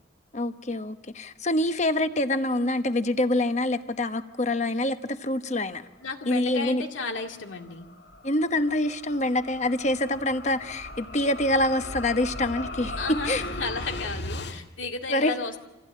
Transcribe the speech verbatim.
Okay. Okay. So, నీ favourite ఏదన్నా ఉందా? అంటే వెజిటబుల్ అయినా, లేకపోతే ఆకుకూరలో అయినా, లేకపోతే ఫ్రూట్స్‌లో అయినా? నాకు ఇది బెండకాయ అంటే నేను చాలా ఇష్టమండి. ఎందుకంత ఇష్టం బెండకాయ? అది చేసేటప్పుడు అంతా తీగ తీగలాగా వస్తది అది ఇష్టమా నీకి? ఆహా! అలా కాదు. తీగ మరి? తీగలాగా వస్